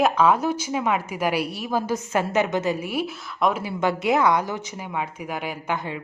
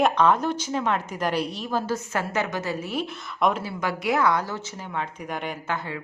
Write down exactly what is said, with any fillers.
ಆಲೋಚನೆ ಮಾಡ್ತಿದ್ದಾರೆ. ಈ ಒಂದು ಸಂದರ್ಭದಲ್ಲಿ ಅವ್ರು ನಿಮ್ಮ ಬಗ್ಗೆ ಆಲೋಚನೆ ಮಾಡ್ತಿದ್ದಾರೆ ಅಂತ ಹೇಳ್ಬೋದು.